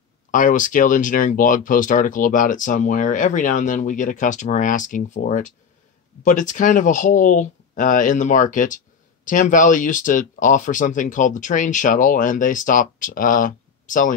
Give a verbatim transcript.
Iowa Scaled Engineering blog post article about it somewhere. Every now and then we get a customer asking for it. But it's kind of a hole uh, in the market. Tam Valley used to offer something called the train shuttle, and they stopped uh, selling